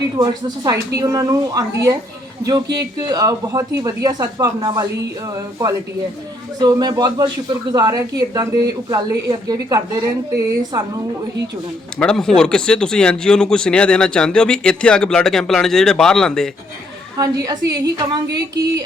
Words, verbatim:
ਟਵਰਡਸ ਦ society ਉਹਨਾਂ ਨੂੰ ਆਉਂਦੀ ਹੈ, ਜੋ ਕਿ ਇੱਕ ਬਹੁਤ ਹੀ ਵਧੀਆ ਸਦਭਾਵਨਾ ਵਾਲੀ ਕੁਆਲਿਟੀ ਹੈ। ਸੋ ਮੈਂ ਬਹੁਤ ਬਹੁਤ ਸ਼ੁਕਰਗੁਜ਼ਾਰ ਹਾਂ ਕਿ ਇਦਾਂ ਦੇ ਉਪਰਾਲੇ ਇਹ ਅੱਗੇ ਵੀ ਕਰਦੇ ਰਹਿਣ ਤੇ ਸਾਨੂੰ ਇਹੀ ਚੁਣਨ। ਮੈਡਮ ਹੋਰ ਕਿਸੇ ਤੁਸੀਂ ਐਨ ਜੀ ਓ ਨੂੰ ਕੋਈ ਸੁਨੇਹਾ ਦੇਣਾ ਚਾਹੁੰਦੇ ਹੋ ਵੀ ਇੱਥੇ ਆ ਕੇ ਬਲੱਡ ਕੈਂਪ ਲਾਣੇ ਜਿਹੜੇ ਬਾਹਰ ਲਾਉਂਦੇ? ਹਾਂਜੀ, ਅਸੀਂ ਇਹੀ ਕਵਾਂਗੇ ਕਿ